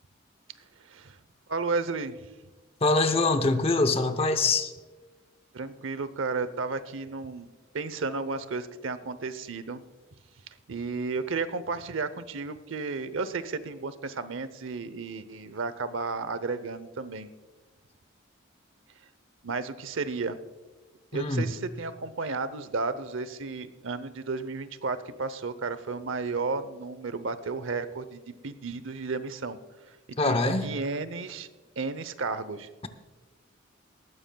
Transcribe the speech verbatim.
Fala, Wesley. Fala, João, tranquilo? Só na paz? Tranquilo, cara. Eu tava aqui num, pensando em algumas coisas que têm acontecido e eu queria compartilhar contigo porque eu sei que você tem bons pensamentos e, e- e vai acabar agregando também. Mas o que seria? Eu não sei se Hum, você tem acompanhado os dados esse ano de dois mil e vinte e quatro que passou, cara, foi o maior número, bateu o recorde de pedidos de demissão e, tipo, de caralho. N, N cargos.